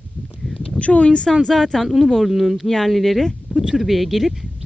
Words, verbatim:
Çoğu insan zaten Uluborlu'nun yerlileri bu türbeye gelip